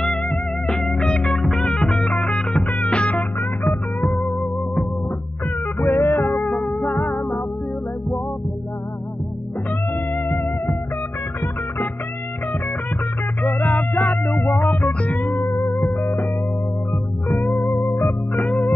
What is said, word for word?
(no speech)